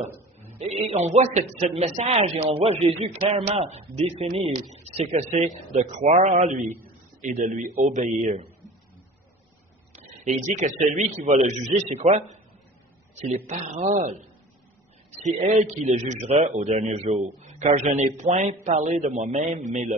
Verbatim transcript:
Et on voit ce message et on voit Jésus clairement définir ce que c'est de croire en lui et de lui obéir. Et il dit que celui qui va le juger, c'est quoi? C'est les paroles. C'est elle qui le jugera au dernier jour. Car je n'ai point parlé de moi-même, mais le